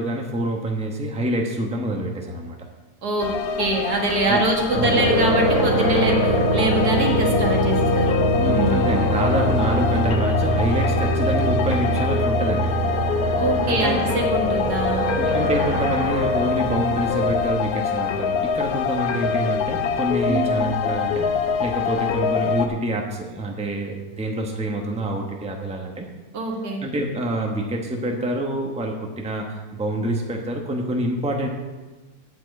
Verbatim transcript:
కానీ phone open చేసి highlights చూడటం మొదలు పెట్టేసాను అనమాట. ఓకే. అదేలే ఆ రోజు కుదరలేదు కాబట్టి పొద్దున్నే లేవగానే ఇంకా స్టార్ట్ చేసేసారు. అంతే దాదాపు నాలుగు గంటల మ్యాచ్ హైలైట్స్ ఖచ్చితంగా ముప్పై నిమిషాలు ఉంటుందండి. ఓకే. అంతసేపు ఉంటుందా? అంటే కొంతమంది ఓన్లీ బౌండరీస్ పెట్టారు, వికెట్స్ ఆడతారు. ఇక్కడ కొంతమంది ఏంటి అంటే కొన్ని ఛానల్స్ అంటే లేకపోతే కొన్ని కొన్ని ఓటీటీ యాప్స్ అంటే దేంట్లో స్ట్రీమ్ అవుతుందో ఆ ఓటీటీ యాప్ ఎలాగంటే ఓకే. అంటే వికెట్స్ పెడతారు, వాళ్ళు కొట్టిన బౌండరీస్ పెడతారు, కొన్ని కొన్ని ఇంపార్టెంట్